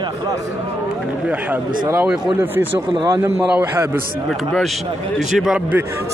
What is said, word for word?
يبيع حابس، راهو يقول في سوق الغانم راهو حابس لك باش يجيب ربي.